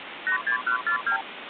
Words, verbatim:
(no speech)